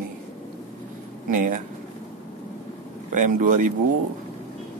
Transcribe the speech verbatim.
Nih ya, P M dua ribu